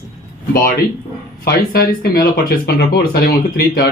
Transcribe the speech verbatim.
பாடி five சாரீஸ்க்கு மேலே purchase பண்ணுறப்போ ஒரு சாரி உங்களுக்கு த்ரீ தேர்ட்டி